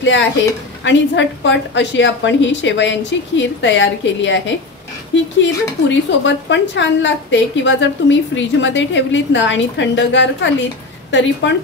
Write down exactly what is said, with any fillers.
आहेत आणि झटपट अशी आपण ही शेवयांची खीर तयार केली आहे। ही खीर पुरी सोबत पण छान लागते किंवा जर तुम्ही फ्रीज मध्ये ठेवलीत ना आणि थंडगार खालीत तरी पण